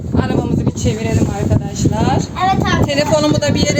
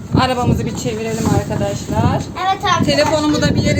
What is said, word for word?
Arabamızı bir çevirelim arkadaşlar. Evet arkadaşlar. Telefonumu da bir yere